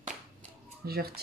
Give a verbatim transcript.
Je retire.